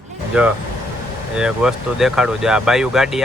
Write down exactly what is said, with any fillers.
જો એક વસ્તુ દેખાડું, જો આ બાયુ ગાડી